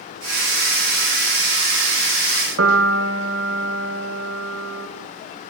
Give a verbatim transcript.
(no speech)